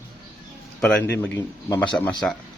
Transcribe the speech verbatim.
para hindi maging mamasa-masa.